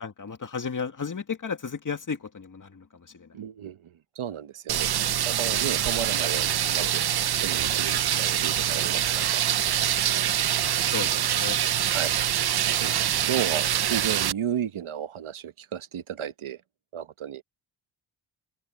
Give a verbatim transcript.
なんかまた始めや始めてから続けやすいことにもなるのかもしれない。うんうんうん。そうなんですよね。だからね、困らないようにうまくコミュニケーション取れたらいいなと思います。そうですね。はい。今日は非常に有意義なお話を聞かしていただいて、誠に